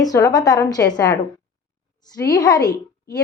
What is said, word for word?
సులభతరం చేశాడు. శ్రీహరి